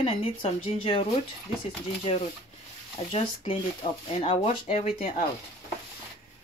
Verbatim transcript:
I need some ginger root. This is ginger root. I just cleaned it up and I washed everything out.